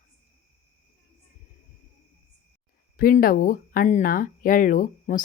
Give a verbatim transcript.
ಪಿಂಡವು ಅನ್ನ, ಎಳ್ಳು, ಮೊಸರು